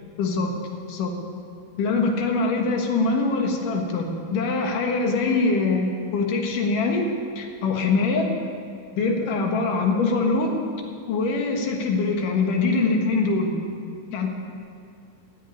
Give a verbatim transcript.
بالظبط بالظبط. اللي انا بتكلم عليه ده اسمه مانوال ستارتر، ده حاجه زي بروتكشن يعني، او حمايه. بيبقى عباره عن اوفرلود وسيركت بريك، يعني بديل الاثنين دول يعني.